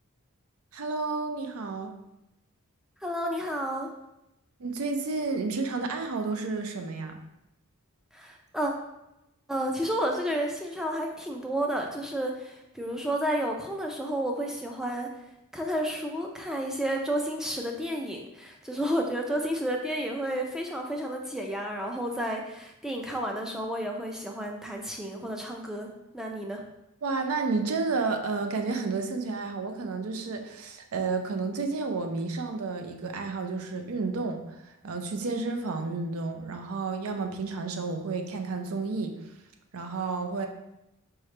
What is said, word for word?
Hello，你好，Hello，你好。你最近你平常的爱好都是什么呀？嗯嗯，其实我这个人兴趣爱好还挺多的，就是比如说在有空的时候，我会喜欢看看书，看一些周星驰的电影。就是我觉得周星驰的电影会非常非常的解压，然后在电影看完的时候，我也会喜欢弹琴或者唱歌。那你呢？哇，那你真的呃，感觉很多兴趣爱好。我可能就是，呃，可能最近我迷上的一个爱好就是运动，然后去健身房运动，然后要么平常的时候我会看看综艺，然后会。